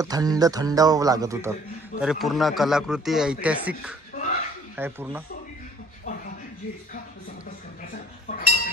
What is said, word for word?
थंड थंड लागत होतं. तर पूर्ण कलाकृती ऐतिहासिक आहे पूर्ण.